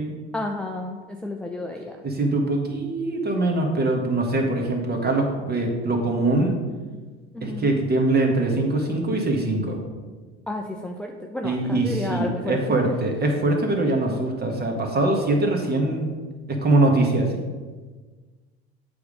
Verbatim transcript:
Ajá, eso les ayudaría. te siento un poquito menos, pero no sé, por ejemplo, acá lo, eh, lo común es Ujú. que tiemble entre cinco punto cinco y seis punto cinco. Ah, sí, son fuertes. Bueno, acá Y, y sería algo sí, es fuertecito. fuerte, es fuerte, pero ya no asusta. O sea, pasado siete recién es como noticia, así.